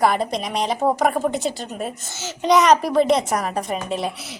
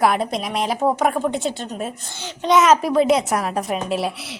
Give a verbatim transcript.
Card. പിന്നെ മേലെ പോപ്പറൊക്കെ പൊട്ടിച്ചിട്ടുണ്ട്. പിന്നെ ഹാപ്പി ബർത്ത്ഡേ അച്ഛാണ് കേട്ടോ ഫ്രണ്ടിൽ.